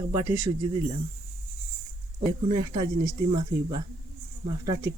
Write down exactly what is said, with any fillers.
এক বাটি সুজি দিলাম। এখনো একটা জিনিস দিয়ে মাফিবা, মাপটা ঠিক